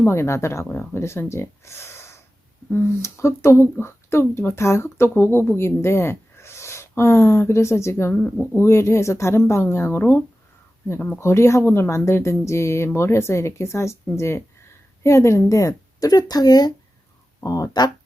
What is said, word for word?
음악이 나더라고요. 그래서 이제 음, 흙도 흙, 흙도 다 흙도 고급 흙인데 아 그래서 지금 우회를 해서 다른 방향으로 그러니까 뭐 거리 화분을 만들든지 뭘 해서 이렇게 사 이제 해야 되는데 뚜렷하게 어, 딱